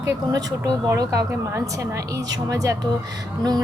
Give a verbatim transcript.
কোনো ছোট বড় কাউকে মানছে না। এই সমাজে এত নোংরা